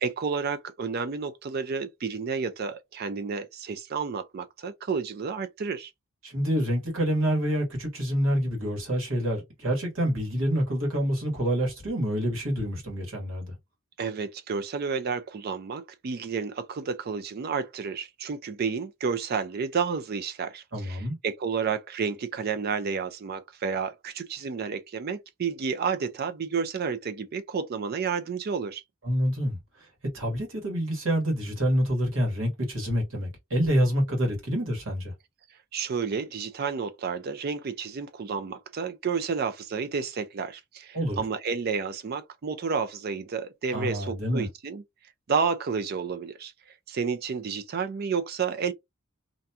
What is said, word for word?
Ek olarak önemli noktaları birine ya da kendine sesli anlatmak da kalıcılığı arttırır. Şimdi renkli kalemler veya küçük çizimler gibi görsel şeyler gerçekten bilgilerin akılda kalmasını kolaylaştırıyor mu? Öyle bir şey duymuştum geçenlerde. Evet, görsel öğeler kullanmak bilgilerin akılda kalıcılığını arttırır. Çünkü beyin görselleri daha hızlı işler. Tamam. Ek olarak renkli kalemlerle yazmak veya küçük çizimler eklemek bilgiyi adeta bir görsel harita gibi kodlamana yardımcı olur. Anladım. E, tablet ya da bilgisayarda dijital not alırken renk ve çizim eklemek, elle yazmak kadar etkili midir sence? Şöyle, dijital notlarda renk ve çizim kullanmak da görsel hafızayı destekler. Olur. Ama elle yazmak motor hafızayı da devreye Aa, değil soktuğu mi? için daha akıllıca olabilir. Senin için dijital mi yoksa el?